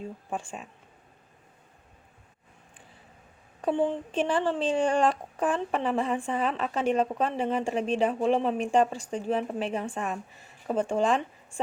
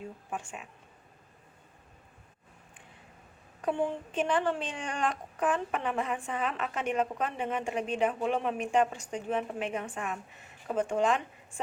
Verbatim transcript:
tujuh persen. Kemungkinan melakukan penambahan saham akan dilakukan dengan terlebih dahulu meminta persetujuan pemegang saham. Kebetulan,